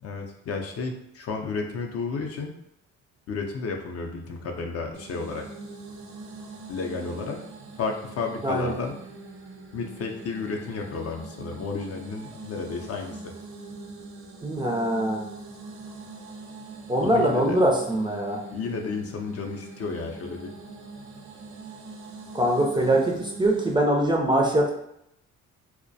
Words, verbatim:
Evet. Ya, şey, şu an üretimi durduğu için üretim de yapılmıyor bildiğim kadarıyla şey olarak, legal olarak. Farklı Aynen. fabrikalardan mid-fake diye bir üretim yapıyorlarmış sanırım. Orijinalinin neredeyse aynısı. Ha. Ama Onlar da yine olur de aslında ya. yine de insanın canı istiyor ya şöyle bir. Kanka felaket istiyor ki ben alacağım maaş yat